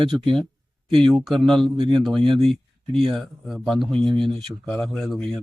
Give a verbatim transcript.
चुके हैं कि योग करने नाल मेरियां दवाइयां दी ਜਿਹੜੀ ਆ ਬੰਦ ਹੋਈਆਂ ਹੋਈਆਂ ਨੇ, ਛੁਟਕਾਰਾ ਹੋਇਆ ਦਵਾਈਆਂ